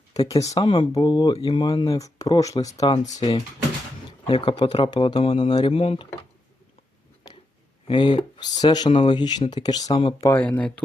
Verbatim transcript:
Таке саме було і в мене в прошлій станції, яка потрапила до мене на ремонт. І все ж аналогічно таке ж саме паяне.